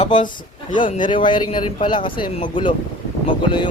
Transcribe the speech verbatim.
Tapos, yun, nirewiring na rin pala kasi magulo. Magulo yung